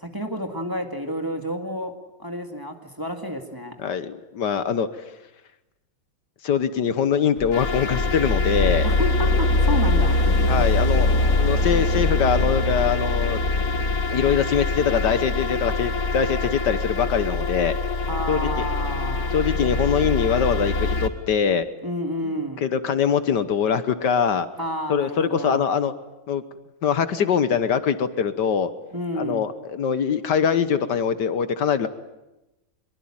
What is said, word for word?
先のことを考えていろいろ情報あれですね、あって素晴らしいですね。はい、まああの正直日本のインテオワコン化してるので、そうなんだ。はい、あの政府があのがあのいろいろ示してたか財政提出とか財政手切ったりするばかりなので、正直正直日本の院にわざわざ行く人って、うんうん、けど金持ちの道楽か、それそれこそあのあののの博士号みたいな学位取ってると、うん、あのの海外移住とかにおいておいてかなり